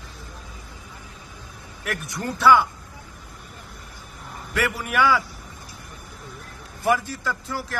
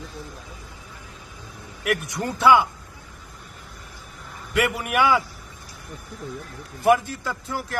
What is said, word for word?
एक झूठा, बेबुनियाद, फर्जी तथ्यों के